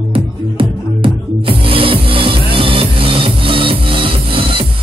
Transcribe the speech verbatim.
(no speech)